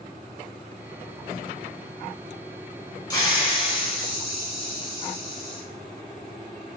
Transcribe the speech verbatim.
(no speech)